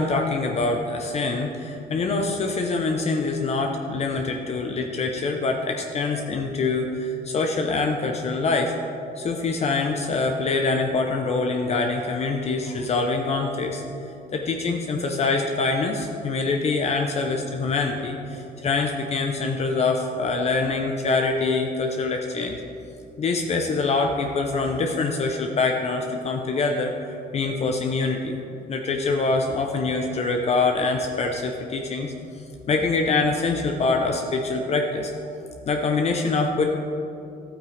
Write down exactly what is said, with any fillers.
talking about sin, and you know, Sufism in sin is not limited to literature but extends into social and cultural life. Sufi science uh, played an important role in guiding communities, resolving conflicts. The teachings emphasized kindness, humility, and service to humanity. Shrines became centers of uh, learning, charity, cultural exchange. These spaces allowed people from different social backgrounds to come together, reinforcing unity. Literature was often used to record and spread Sufi teachings, making it an essential part of spiritual practice. The combination of